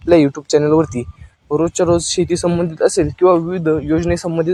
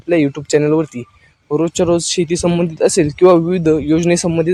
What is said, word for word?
आपल्या यूट्यूब चॅनलवरती रोजच्या रोज शेती संबंधित असेल किंवा विविध योजनेसंबंधित